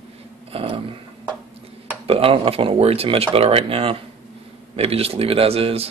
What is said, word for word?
Um, but I don't know if I want to worry too much about it right now. Maybe just leave it as is.